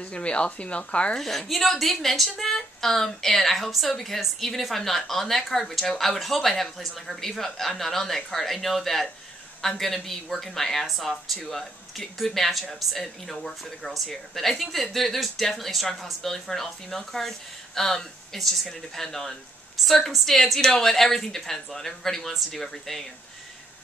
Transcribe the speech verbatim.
Is it going to be all female card? Or? You know, they've mentioned that, um, and I hope so, because even if I'm not on that card, which I, I would hope I'd have a place on that card, but even if I'm not on that card, I know that I'm going to be working my ass off to uh, get good matchups and, you know, work for the girls here. But I think that there, there's definitely a strong possibility for an all-female card. Um, it's just going to depend on circumstance, you know what, everything depends on. Everybody wants to do everything, and